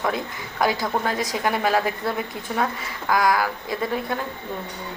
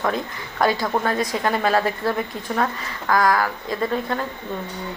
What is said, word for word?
Sorry Kali ঠাকুর নয় যে সেখানে মেলা দেখতে যাবে কিছু না। আর এদের ওইখানে